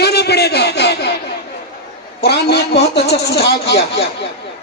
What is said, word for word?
पड़ेगा। कुरान ने एक बहुत अच्छा सुझाव दिया।